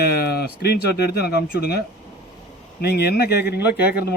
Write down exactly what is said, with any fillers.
Screenshot எடுத்து எனக்கு அனுப்பிச்சி விடுங்க. நீங்கள் என்ன கேட்குறீங்களோ கேட்குறது